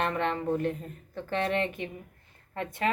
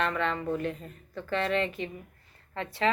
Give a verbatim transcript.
राम राम बोले हैं। तो कह रहे हैं कि अच्छा